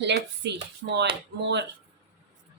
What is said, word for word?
Let's see more more